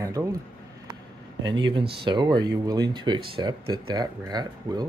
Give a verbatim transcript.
handled? And even so, are you willing to accept that that rat will